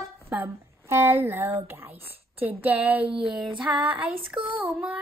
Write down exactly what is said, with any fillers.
Hello guys, today is high school morning.